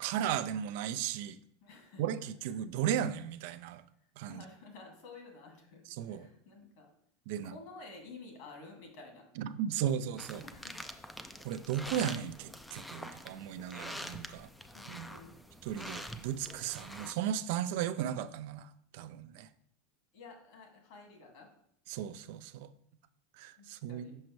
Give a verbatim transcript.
カラーでもないし、これ結局どれやねんみたいな感じ。そういうのある。そう。なんか、でな、この絵意味あるみたいな。そうそうそう。これどこやねん結局とか思いながら、なんか、一人でぶつくさ、もうそのスタンスが良くなかったんかな、多分ね。いや、あ入りがな。そうそうそう。そういう確かに。